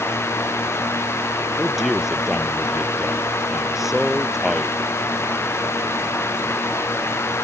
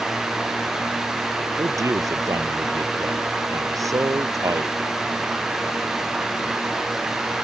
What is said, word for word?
Oh dear, said Diamond with great fright, I am so tired.